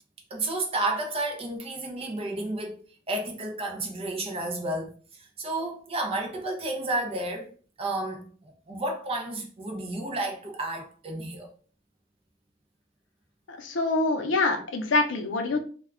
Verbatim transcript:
So startups are increasingly building with ethical consideration as well. So yeah, multiple things are there. Um, what points would you like to add in here? So, yeah, exactly. What do you